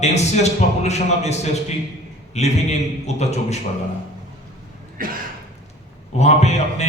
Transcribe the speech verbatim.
Densiest population of S C S T living in उत्तर चौबीस परगना, वहाँ पे अपने